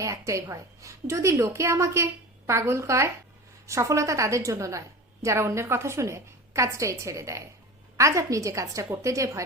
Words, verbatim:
একটাই ভয়, যদি লোকে আমাকে পাগল কয়। সফলতা তাদের জন্য নয় যারা অন্যের কথা শুনে কাজটাই ছেড়ে দেয়। আজ আপনি যে কাজটা করতে যে ভয়